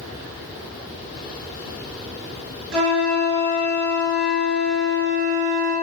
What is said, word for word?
(no speech)